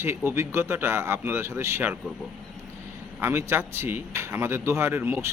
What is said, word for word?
সেই অভিজ্ঞতাটা আপনাদের সাথে শেয়ার করব। আমি চাচ্ছি আমাদের দোহারের মুখ